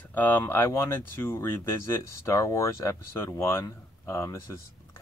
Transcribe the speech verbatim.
Um, I wanted to revisit Star Wars Episode one. Um, this is